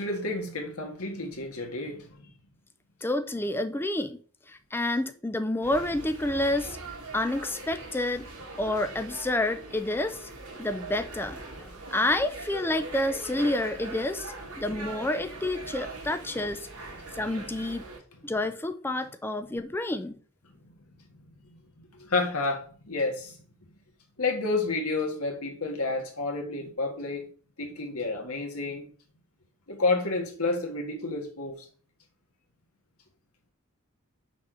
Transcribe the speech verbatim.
Little things can completely change your day. Totally agree. And the more ridiculous, unexpected, or absurd it is, the better. I feel like the sillier it is, the more it teach- touches some deep, joyful part of your brain. Haha, yes. Like those videos where people dance horribly in public, thinking they're amazing. The confidence plus the ridiculous moves.